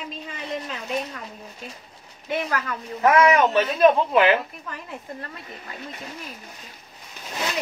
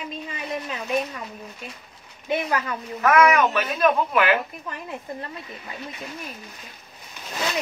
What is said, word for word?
hai mươi hai lên màu đen hồng dùng kia. Đen và hồng dùng. Hai hồng bảy chín cho Phúc Nguyễn. Cái váy này xinh lắm mấy chị, bảy mươi chín ngàn.